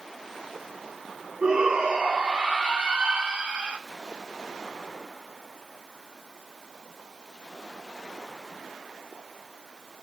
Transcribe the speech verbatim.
(no speech)